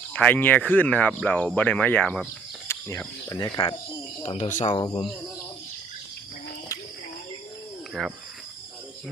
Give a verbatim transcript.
ถ่ายเงี้ยขึ้นนะครับเราบ่ได้มายามครับนี่ครับบรรยากาศตอนเช้าๆครับผมนะครับ